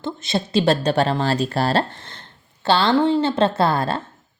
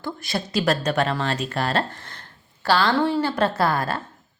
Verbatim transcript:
ಮತ್ತು ಶಕ್ತಿಬದ್ಧ ಪರಮಾಧಿಕಾರ. ಕಾನೂನಿನ ಪ್ರಕಾರ